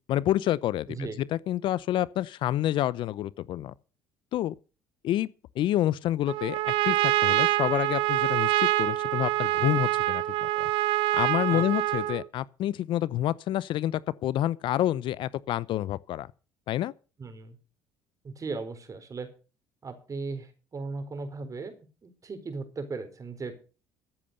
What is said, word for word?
মানে পরিচয় করাইয়া দিবে। জি। যেটা কিন্তু আসলে আপনার সামনে যাওয়ার জন্য গুরুত্বপূর্ণ। তো এই এই অনুষ্ঠানগুলোতে অ্যাক্টিভ থাকতে হলে সবার আগে আপনি যেটা নিশ্চিত করুন সেটা হলো আপনার ঘুম হচ্ছে কিনা ঠিকমতো। আমার মনে আচ্ছা। হচ্ছে যে আপনি ঠিকমতো ঘুমাচ্ছেন না সেটা কিন্তু একটা প্রধান কারণ যে এত ক্লান্ত অনুভব করা। তাই না? হুম। জি, অবশ্যই। আসলে আপনি কোন না কোনভাবে ঠিকই ধরতে পেরেছেন যে